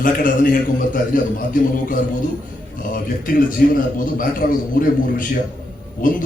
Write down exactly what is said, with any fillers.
ಎಲ್ಲ ಕಡೆ ಅದನ್ನೇ ಹೇಳ್ಕೊಂಡು ಬರ್ತಾ ಇದ್ದೀನಿ. ಅದು ಮಾಧ್ಯಮ ಲೋಕ ಇರ್ಬೋದು, ವ್ಯಕ್ತಿಗಳ ಜೀವನ ಇರ್ಬೋದು, ಮ್ಯಾಟರ್ ಆಗೋದು ಮೂರೇ ಮೂರು ವಿಷಯ. ಒಂದು